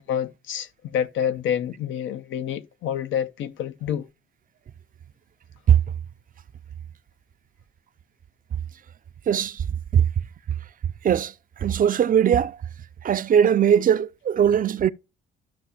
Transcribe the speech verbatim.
much better than ma- many older people do. Yes, yes. And social media has played a major role in spread